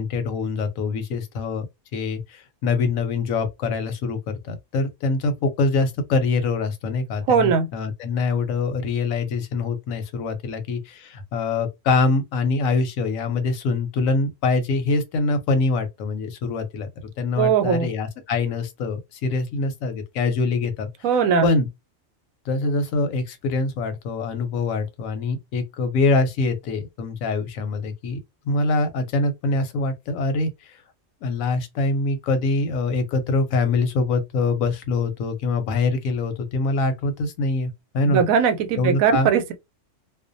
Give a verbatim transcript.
Oriented होऊन जातो. विशेषतः जे नवीन-नवीन जॉब करायला सुरू करतात. तर त्यांचा फोकस जास्त करिअरवर असतो नाही का. हो त्यां ना. अ, त्यांना एवढं रिअलायझेशन होत नाही सुरुवातीला, की अ, काम आणि आयुष्य यामध्ये संतुलन पाहिजे हेच त्यांना फनी वाटतं म्हणजे सुरुवातीला. तर त्यांना हो, वाटतं, "अरे, हो. असं काही नसतं." सिरियसली नसतात घेत, कॅज्युअली घेतात. हो ना. पण जसं-जसं एक्सपिरियन्स वाढतो, अनुभव वाढतो आणि एक वेळ अशी येते तुमच्या आयुष्यामध्ये, की तुम्हाला अचानकपणे असं वाटतं, "अरे, लास्ट टाईम मी कधी अ, एकत्र फॅमिलीसोबत अ, बसलो होतो किंवा बाहेर गेलो होतो ते मला आठवतच नाहीये." आहे ना? बघा ना, किती एवढं बेकार का परिस्थिती